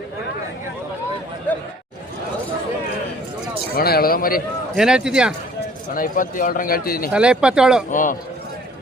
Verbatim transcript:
ಅಣ್ಣ ಹೇಳೋದ ಮರಿ ಏನು ಹೇಳ್ತಿದ್ಯಾ ಅಣ್ಣ? ಇಪ್ಪತ್ತೇಳರಂಗೆ ಹೇಳ್ತಿದ್ದೀನಿ. ಅಲ್ಲ ಇಪ್ಪತ್ತೇಳು. ಹ್ಞೂ